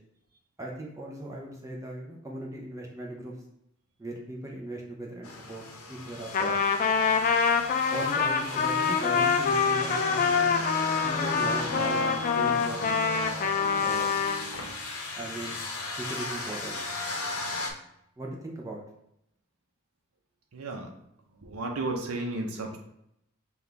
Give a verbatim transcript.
I think also I would say that you know, community investment groups where people invest together and support each other after. Also, I would say that you know community insurance ensure long term health insurance. So I mean, future is important. What do you think about? Yeah, what you were saying is some